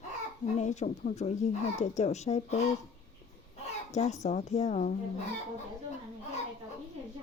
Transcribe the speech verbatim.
Hôm nay chúng không chú ý hai tiểu tiểu say bê cha xó theo